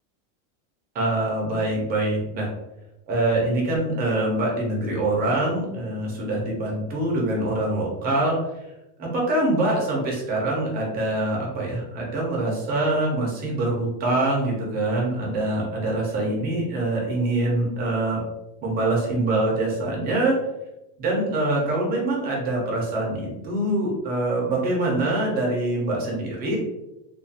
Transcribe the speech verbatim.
Eee, baik baik. Nah, eee, ini kan, eee, Mbak di negeri orang, eee, sudah dibantu dengan orang lokal. Apakah Mbak sampai sekarang ada, apa ya, ada merasa masih berhutang gitu kan, ada ada rasa ini, eee, ingin, eee, membalas imbal jasanya dan, eee, kalau memang ada perasaan itu, eee, bagaimana dari Mbak sendiri?